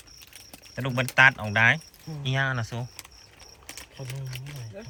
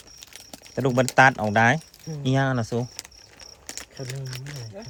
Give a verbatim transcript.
กระดูกมันตัดออกได้นี่ยากนะซู